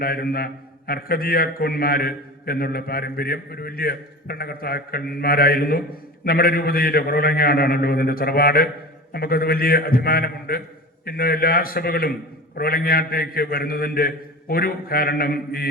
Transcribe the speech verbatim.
ായിരുന്ന അർക്കദിയാക്കോന്മാർ എന്നുള്ള പാരമ്പര്യം ഒരു വലിയ ഭരണകർത്താക്കന്മാരായിരുന്നു. നമ്മുടെ രൂപതയിലെ കുറവലങ്ങാടാണല്ലോ അതിൻ്റെ തറവാട്. നമുക്കത് വലിയ അഭിമാനമുണ്ട്. ഇന്ന് എല്ലാ സഭകളും കുറവലങ്ങാട്ടേക്ക് വരുന്നതിൻ്റെ ഒരു കാരണം ഈ